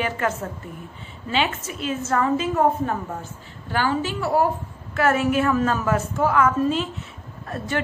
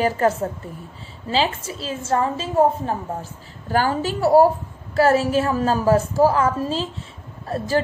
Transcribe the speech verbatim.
Share कर सकते हैं। Next is rounding off numbers. Rounding off करेंगे हम नंबर्स को, आपने जो